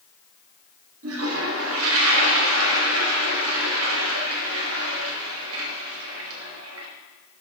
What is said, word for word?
(no speech)